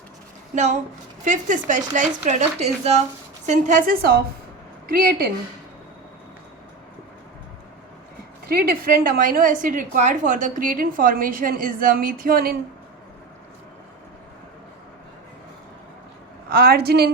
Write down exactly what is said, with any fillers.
Now, fifth specialized product is the synthesis of creatine. Three different amino acid required for the creatine formation is the methionine, arginine